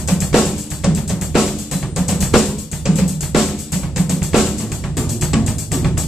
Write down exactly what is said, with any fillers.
(no speech)